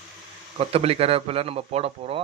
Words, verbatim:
கொத்தமல்லி கருவேப்பிலை நம்ம போட போகிறோம்.